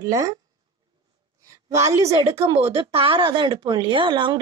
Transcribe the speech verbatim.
இல்ல வேல்யூஸ் எடுக்கும்போது பேரா தான் எடுப்போம் இல்லையா லாங்